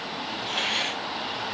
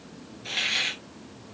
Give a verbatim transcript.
(no speech)